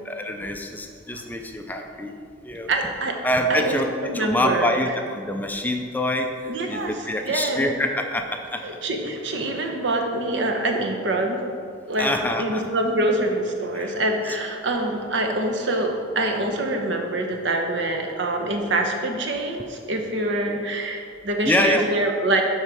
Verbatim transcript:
I don't know, it's just just makes you happy. You know, I, I, uh, I bet your bet your mom buy you remember. the, the machine toy. You could be a Yes, cashier. yes. She she even bought me a, an apron, like in some grocery stores. And um, I also I also remember the time when um in fast food chains, if you're the Yeah, cashiers yeah. there like